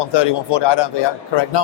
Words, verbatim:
one thirty, one forty, I don't think that's correct number.